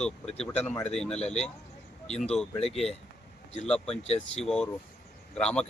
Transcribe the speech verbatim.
ಪ್ರತಿಭಟನೆ ಮಾಡಿದ ಹಿನ್ನೆಲೆಯಲ್ಲಿ ಇಂದು ಬೆಳಗ್ಗೆ ಜಿಲ್ಲಾ ಪಂಚಾಯತ್ ಸಿ ಒ ಅವರು ಗ್ರಾಮ